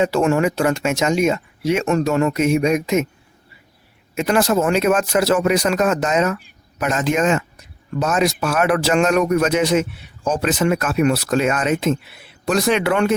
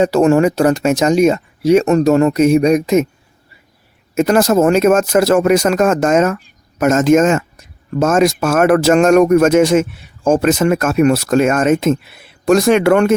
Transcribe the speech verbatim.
तो उन्होंने तुरंत पहचान लिया ये उन दोनों के ही बैग थे। इतना सब होने के बाद सर्च ऑपरेशन का दायरा बढ़ा दिया गया। बाहर इस पहाड़ और जंगलों की वजह से ऑपरेशन में काफ़ी मुश्किलें आ रही थी। पुलिस ने ड्रोन के